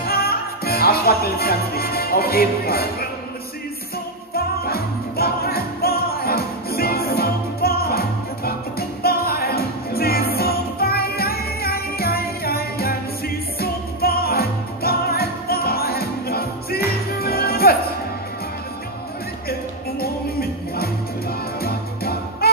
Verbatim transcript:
Auch was den ganz wichtig, auf jeden Fall.